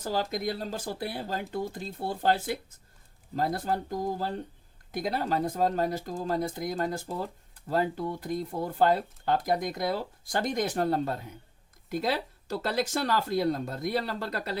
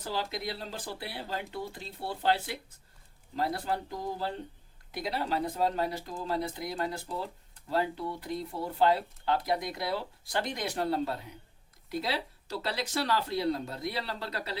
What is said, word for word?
सब आपके real numbers होते हैं, one two three four five six, minus one two one, ठीक है ना, minus one minus two minus three minus four, one two three four five, आप क्या देख रहे हो, सभी रेशनल नंबर हैं, ठीक है। तो collection of real number, real number का कलेक्शन